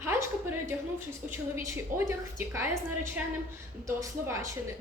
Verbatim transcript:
Ганчка, переодягнувшись у чоловічий одяг, втікає з нареченим до Словаччини.